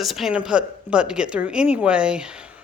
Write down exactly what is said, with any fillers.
It's a pain in the butt to get through anyway.